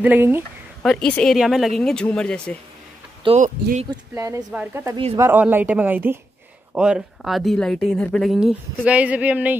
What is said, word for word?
लगेंगी और इस एरिया में लगेंगे झूमर जैसे। तो यही कुछ प्लान है इस बार का, तभी इस बार और लाइटें मंगाई थी और आधी लाइटें इधर पे लगेंगी। तो गाइस अभी हमने